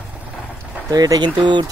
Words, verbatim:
তো এটা কিন্তু